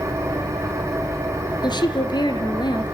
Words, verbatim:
And she prepared her mouth